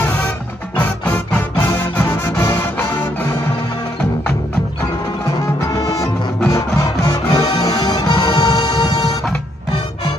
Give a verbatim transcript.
(no speech)